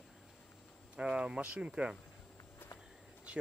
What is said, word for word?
машинка